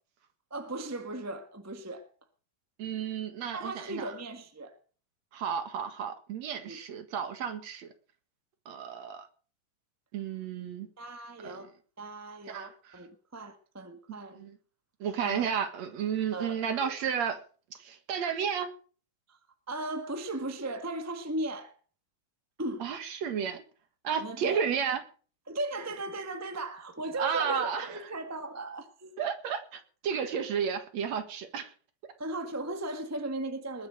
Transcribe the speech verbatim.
呃，不是不是不是。嗯，那我想一想，面食。好好好，面食早上吃，呃，嗯，加油加油，很快很快。我看一下，嗯嗯，难道是担担面？呃，不是不是，但是它是面。啊，是面啊，甜水面。对的对的对的对的，我就是猜到了。这个确实也也好吃。很好吃，我很喜欢吃甜水面那个酱油。